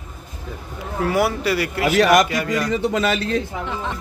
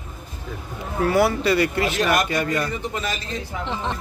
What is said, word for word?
monte de Krishna. अभी आपकी पीढ़ी ने तो बना लिए।